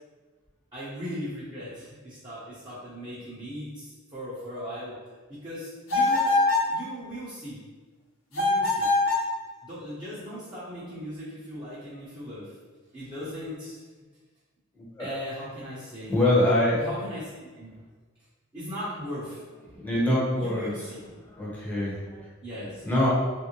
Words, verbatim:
I really regret we stop we stopped making beats for for a while because you you will see. You will see. Don't, just don't stop making music if you like it and if you love. It doesn't. Uh, how can I say? Well, I How can I say? It's not worth. they're not You will words. see. Okay. Yes. No,